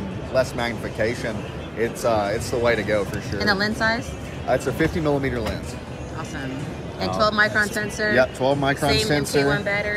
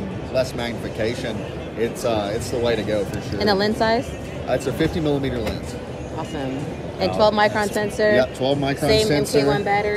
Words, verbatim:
less magnification, it's uh, it's the way to go for sure. And the lens size? Uh, it's a fifty millimeter lens. Awesome. And twelve micron sensor. Yep, twelve micron same sensor. Same M K one battery.